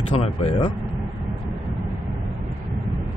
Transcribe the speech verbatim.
추천할 거예요.